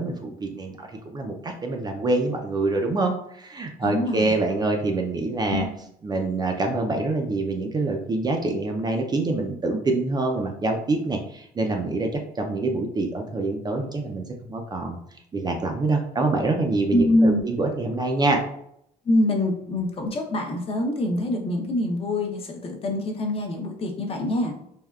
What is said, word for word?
Mình phụ việc này nọ thì cũng là một cách để mình làm quen với mọi người rồi, đúng hông? Ô Đúng rồi. kê bạn ơi, thì mình nghĩ là mình, à, cảm ơn bạn rất là nhiều về những cái lời khuyên giá trị ngày hôm nay, nó khiến cho mình tự tin hơn về mặt giao tiếp nè, nên là mình nghĩ là chắc trong những cái buổi tiệc ở thời gian tới chắc là mình sẽ không có còn bị lạc lõng nữa đâu. Cảm ơn bạn rất là nhiều về những lời Ừm. khuyên bổ ích ngày hôm nay nha. Ừm, mình, ừm, cũng chúc bạn sớm tìm thấy được những cái niềm vui, sự tự tin khi tham gia những buổi tiệc như vậy nha.